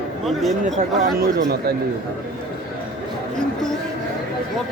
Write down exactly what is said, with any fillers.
এমনি থাকো আর নইল না, তাই নিয়ে কিন্তু